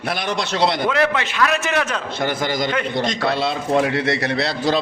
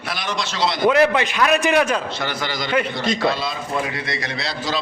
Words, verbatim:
না আরো পাঁচশো কমায় ওরে ভাই সাড়ে চার হাজার সাড়ে চার হাজার কি কালার কোয়ালিটি দেখে নেবে এক জোড়া